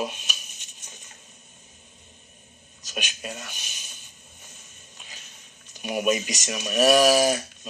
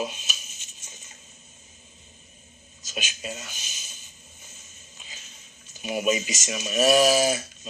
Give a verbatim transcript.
Só esperar. Tomar um banho em piscina amanhã.